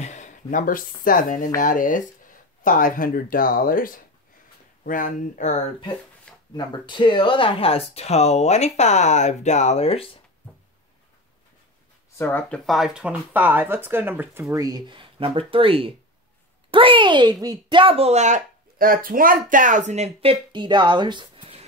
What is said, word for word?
number seven, and that is five hundred dollars. Round, or pit number two, that has twenty-five dollars. So we're up to five twenty-five. Let's go number three. Number three. Great! We double that. That's one thousand fifty dollars.